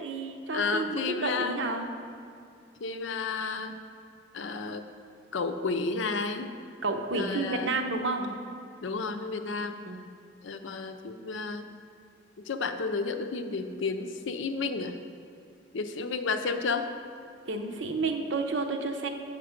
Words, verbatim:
Thì cho Ờ, xin một cái phim gợi ý uh, nào. phim uh, uh, Cẩu Quỷ này. Cẩu Quỷ Rồi, phim Việt Nam đúng không? Đúng rồi, phim Việt Nam. Rồi còn phim uh, trước bạn tôi giới thiệu cái phim về Tiến sĩ Minh à? Tiến sĩ Minh bạn xem chưa? Tiến sĩ Minh tôi chưa, tôi chưa xem.